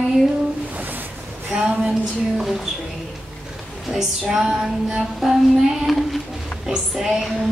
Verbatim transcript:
You come into the tree, they strung up a man, they say